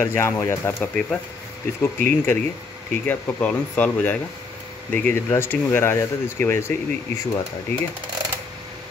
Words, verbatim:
जाम हो जाता है आपका पेपर, तो इसको क्लीन करिए, ठीक है, आपका प्रॉब्लम सॉल्व हो जाएगा। देखिए जब डस्टिंग वगैरह आ जाता है तो इसकी वजह से भी इशू आता है, ठीक है।